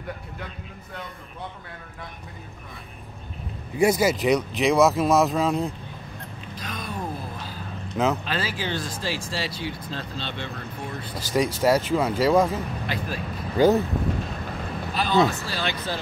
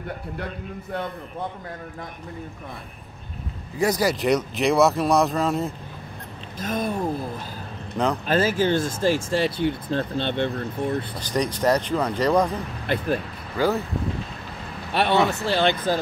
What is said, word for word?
conducting themselves in a proper manner, not committing a crime. You guys got jay jaywalking laws around here? No. No? I think there's a state statute. It's nothing I've ever enforced. A state statute on jaywalking? I think. Really? I honestly, huh. like I said,